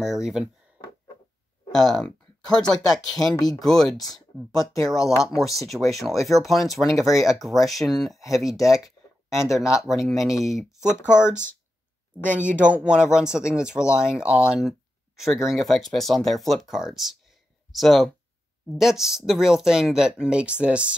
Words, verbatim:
rare even. Um, cards like that can be good, but they're a lot more situational. If your opponent's running a very aggression-heavy deck, and they're not running many flip cards, then you don't want to run something that's relying on triggering effects based on their flip cards. So, that's the real thing that makes this